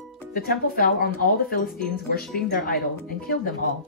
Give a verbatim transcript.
The temple fell on all the Philistines worshipping their idol and killed them all.